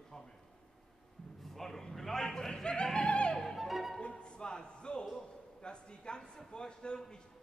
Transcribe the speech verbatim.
Warum gleitet ihr? Und zwar so, dass die ganze Vorstellung nicht